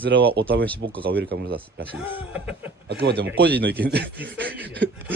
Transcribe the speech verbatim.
こちらはお試しポッカがウェルカムらしいです。あくまでも個人の意見で。